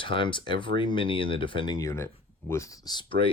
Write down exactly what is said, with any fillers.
times every mini in the defending unit with spray